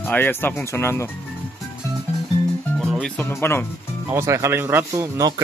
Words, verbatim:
Ahí está funcionando. Por lo visto, bueno, vamos a dejarla ahí un rato. No creo